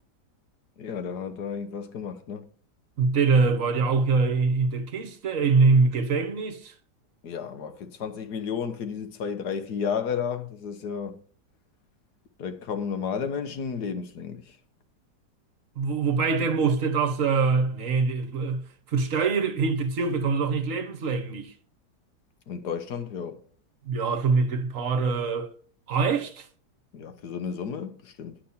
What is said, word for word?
Ja, der hat da irgendwas gemacht, ne? Und der äh, war ja auch ja in der Kiste, in, im Gefängnis. Ja, aber für zwanzig Millionen für diese zwei, drei, vier Jahre da, das ist ja, da kommen normale Menschen lebenslänglich. Wo, wobei der musste das, äh, nee, äh, für Steuerhinterziehung bekommt er doch nicht lebenslänglich. In Deutschland, ja. Ja, so mit ein paar, äh, ah, echt? Ja, für so eine Summe bestimmt.